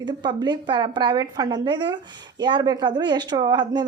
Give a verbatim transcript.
ಇದು public private fund ಅಂದರೆ ಇದು ಯಾರು ಬೇಕಾದರೂ ಎಷ್ಟು ಹದಿನೈದು